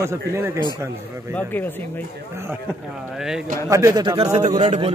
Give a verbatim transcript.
सब पिले ने कहीं कान बाकी वसीम भाई हां एक अड्डे ते टक्कर से तो रेड